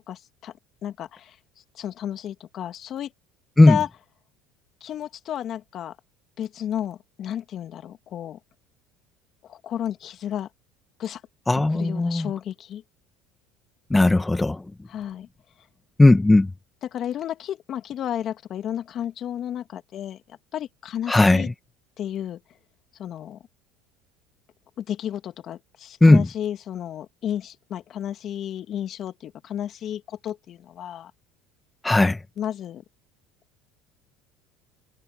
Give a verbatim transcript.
か、すたなんか、その楽しいとか、そういったうん。気持ちとはなんか別の、なんて言うんだろう、こう、心に傷がぐさっあとくるような衝あ。撃なるほど。はい。うんうん。だからいろんなきま、喜怒哀楽とかいろんな感情の中で、やっぱり悲しいっはい。ていう、その出来事とか、しうん。悲しいその、いんしま、悲しい印象っていうか、悲しいことっていうのははい。まず